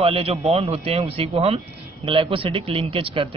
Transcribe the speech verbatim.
वाले जो बॉन्ड होते हैं उसी को हम ग्लाइकोसिडिक लिंकेज कहते हैं।